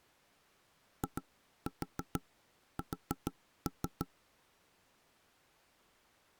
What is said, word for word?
(no speech)